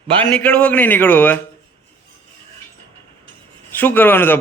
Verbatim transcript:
બહાર નીકળવું કે નહીં નીકળવું? હવે શું કરવાનું? તો